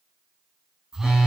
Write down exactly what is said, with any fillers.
(no speech)